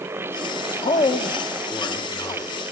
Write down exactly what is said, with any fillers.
Hold.